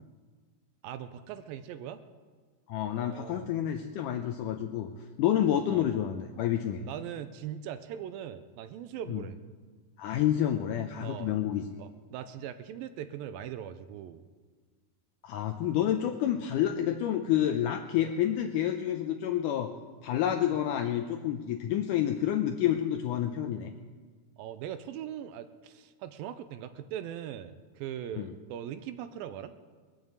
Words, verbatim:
아, 너 박하사탕이 최고야? 어, 난 박하사탕 옛날에 진짜 많이 들었어가지고. 너는 뭐 어떤 노래 어. 좋아하는데? 마이비 중에? 나는 진짜 최고는 나 흰수염고래. 음. 아, 인수형 고래. 아, 그것도 어. 명곡이지. 어, 나 진짜 약간 힘들 때 그 노래 많이 들어가지고. 아, 그럼 너는 조금 발라, 그러니까 좀 그 락 밴드 계열 중에서도 좀 더 발라드거나 아니면 조금 이제 대중성 있는 그런 느낌을 좀 더 좋아하는 편이네. 어, 내가 초중, 아, 한 중학교 때인가? 그때는 그, 음. 너 링킨 파크라고 알아?